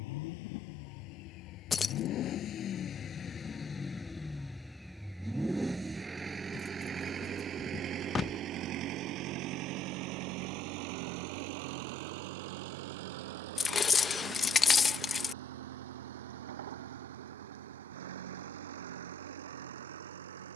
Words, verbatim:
(no speech)